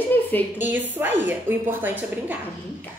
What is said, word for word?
Bem feito. Isso aí. O importante é brincar. Brincar.